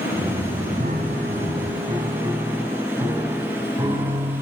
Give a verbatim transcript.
(no speech)